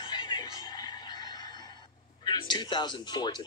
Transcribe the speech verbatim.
two thousand four to